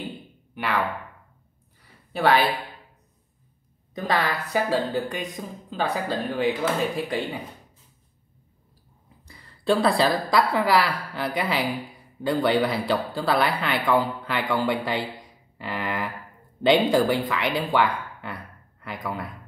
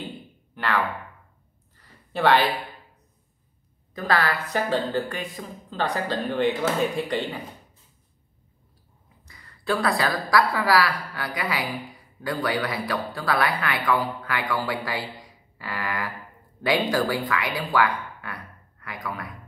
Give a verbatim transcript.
nào. Như vậy chúng ta xác định được cái chúng ta xác định về cái vấn đề thế kỷ này. Chúng ta sẽ tách nó ra à, cái hàng đơn vị và hàng chục. Chúng ta lấy hai con hai con bên tay à, đếm từ bên phải đếm qua à, hai con này.